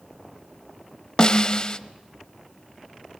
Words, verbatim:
(no speech)